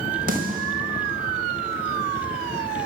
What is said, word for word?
(no speech)